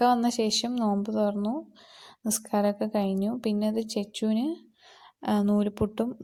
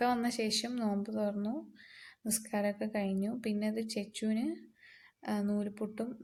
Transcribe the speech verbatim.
ഇക്ക വന്ന ശേഷം നോമ്പ് തുറന്നു, നിസ്കാരമൊക്കെ കഴിഞ്ഞു. പിന്നെ ഇത് ചെച്ചുവിന് നൂൽപുട്ടും